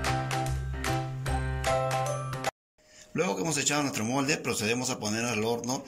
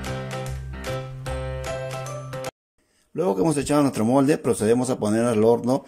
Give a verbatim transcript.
Luego que hemos echado nuestro molde, procedemos a poner al horno